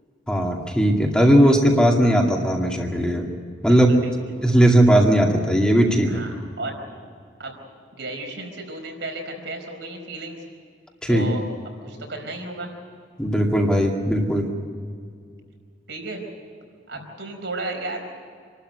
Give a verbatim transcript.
हाँ ठीक है, तभी वो उसके पास नहीं आता था हमेशा के लिए, मतलब इसलिए उसके पास नहीं आता था, ये भी ठीक है। हाँ, और अब ग्रेजुएशन से दो दिन पहले कन्फेस हो गई है फीलिंग्स, तो ठीक। अब कुछ तो करना ही होगा। बिल्कुल भाई बिल्कुल। ठीक है। अब तुम थोड़ा यार